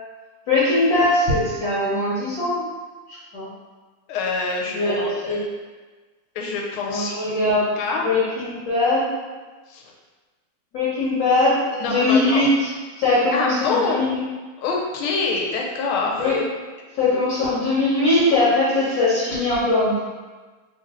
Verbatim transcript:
Breaking Bad, c'est c'était à au moins dix ans, je crois. Euh, je pense, Vérité. je Attends, pense je regarde. pas. Breaking Bad. Breaking Bad, Normalement. deux mille huit. Ça a commencé Ah en bon? deux mille huit. Ok, d'accord. Oui, ça a commencé en deux mille huit et après peut-être ça se finit un peu avant.